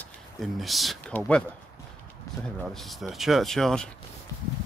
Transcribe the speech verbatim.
in this cold weather. So here we are, this is the churchyard.